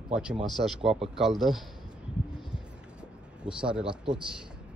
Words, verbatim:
Facem masaj cu apă caldă, cu sare la toți.